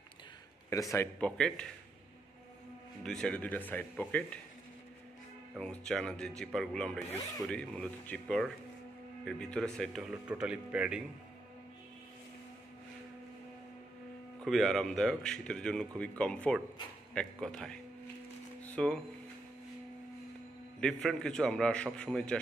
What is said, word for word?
এটা side pocket, দুই সাইডে দুইটা সাইড পকেট, এবং চায়না যে জিপারগুলো আমরা ইউজ করি মূলত জিপার এর ভিতরের সাইডটা হলো টোটালি প্যাডিং, খুবই আরামদায়ক, শীতের জন্য খুবই কমফোর্ট এক কথায়। সো ডিফারেন্ট কিছু আমরা সবসময়